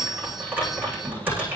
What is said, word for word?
(no speech)